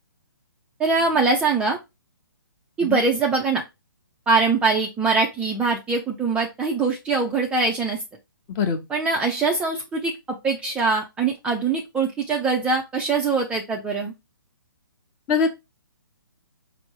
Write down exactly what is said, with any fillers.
तर अ, मला सांगा, की बरेचदा बघा ना, पारंपरिक मराठी भारतीय कुटुंबात काही गोष्टी अवघड करायच्या नसतात. बरोबर. पण अ, अशा सांस्कृतिक अपेक्षा आणि आधुनिक ओळखीच्या गरजा कशा जुळवता येतात बरं? बघा